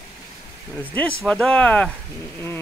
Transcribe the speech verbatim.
Здесь вода